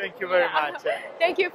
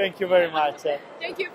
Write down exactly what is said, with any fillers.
Thank you very much. Thank you.